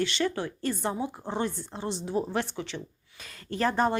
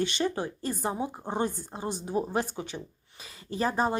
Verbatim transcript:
решето, і замок роз, роздво, вискочив. І я дала